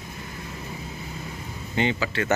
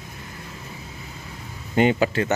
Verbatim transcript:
Ini pede